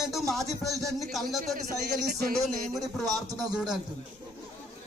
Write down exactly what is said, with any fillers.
మాజీ ప్రెసిడెంట్ ని కళ్ళతోటి సైగలు ఇస్తుండో నేను కూడా ఇప్పుడు వాడుతున్నా చూడంటుంది.